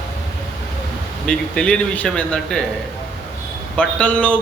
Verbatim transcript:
మీకు తెలియని విషయం ఏంటంటే బట్టల్లో